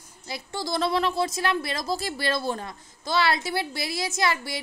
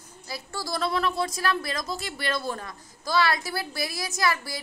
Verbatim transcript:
একটু দোনো মনো করছিলাম বেরোবো কি বেরোবো না, তো আলটিমেট বেরিয়েছি। আর